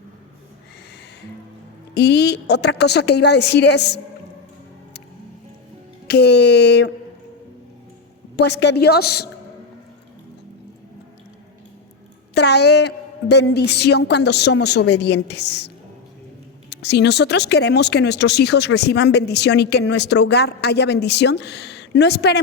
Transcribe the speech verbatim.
Y otra cosa que iba a decir es que, pues que Dios trae bendición cuando somos obedientes. Si nosotros queremos que nuestros hijos reciban bendición y que en nuestro hogar haya bendición, no esperemos